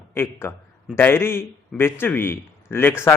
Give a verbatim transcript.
ਇੱਕ ਡਾਇਰੀ ਵਿੱਚ ਵੀ ਲਿਖ ਸਕਦੇ